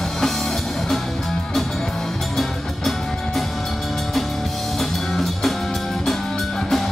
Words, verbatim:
(no speech)